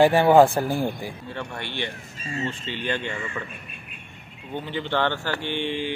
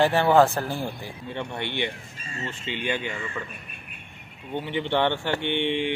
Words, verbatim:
वो हासिल नहीं होते। मेरा भाई है वो ऑस्ट्रेलिया गया हुआ पढ़ने, वो मुझे बता रहा था कि